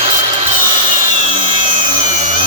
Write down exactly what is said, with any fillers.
(no speech)